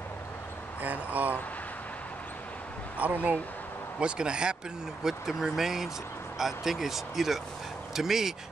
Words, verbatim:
And uh, I don't know what's going to happen with the remains. I think it's either, to me,